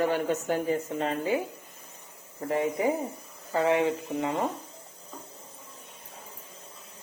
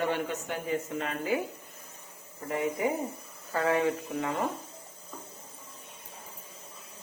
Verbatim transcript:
వెనకొస్తాను చేస్తున్నా అండి. ఇప్పుడైతే కడాయి పెట్టుకున్నాము.